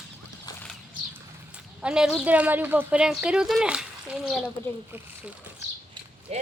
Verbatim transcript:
અને રુદ્ર મારી ઉપર પ્રેન્ક કર્યું હતું ને એની આલો પ્રેન્ક કરશું.